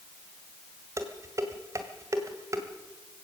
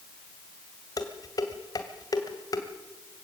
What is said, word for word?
(no speech)